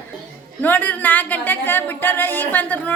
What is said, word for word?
ನೋಡ್ರಿ ನಾಲ್ಕು ಗಂಟೆಗೆ ಬಿಟ್ಟಾರ ಈಗ ಬಂದ್ರ